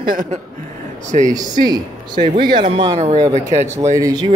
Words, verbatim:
Say C. Say, we got a monorail to catch, ladies. You